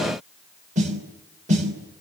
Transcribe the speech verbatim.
(no speech)